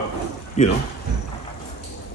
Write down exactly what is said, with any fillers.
you know,